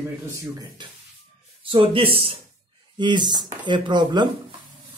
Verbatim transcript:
centimeters you get. So this is a problem